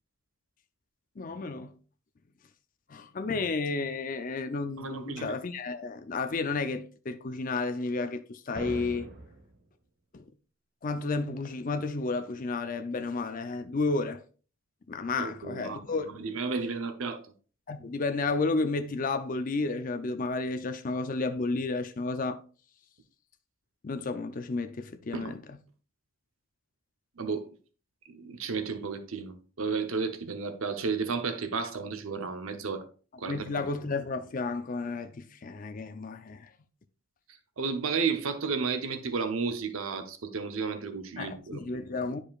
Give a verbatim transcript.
No, a me no. A me Ma non, cioè, alla fine, alla fine non è che per cucinare significa che tu stai. Quanto tempo cucini? Quanto ci vuole a cucinare, bene o male? Eh, Due ore. Ma manco, eh, due ore. Come dipende, dipende dal piatto. Eh, Dipende da quello che metti là a bollire, cioè, capito? Magari ci lasci una cosa lì a bollire, lasci una cosa. Non so quanto ci metti effettivamente. Ma boh, ci metti un pochettino. Poi te l'ho detto, dipende dal piatto. Cioè, ti fa un piatto di pasta, quanto ci vorrà? Mezz'ora? quaranta Metti là col minuti? telefono a fianco, non è difficile, che ma. eh. O magari il fatto che magari ti metti con la musica, ti ascolti la musica mentre cucini. Eh, sì, quello. ti metti la mu-